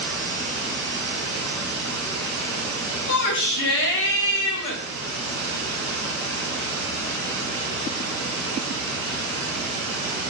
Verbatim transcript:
For shame!